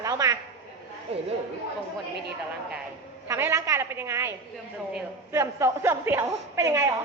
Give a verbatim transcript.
เรามาเออเรื่องส่งผลไม่ดีต่อร่างกายทำให้ร่างกายเราเป็นยังไงเสื่อมโทรมเสื่อมโทรมเสื่อมเสียวเป็นยังไงหรอ